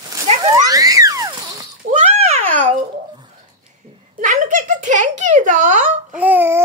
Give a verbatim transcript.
দেখো ওয়াও নানুকে একটা thank you দাও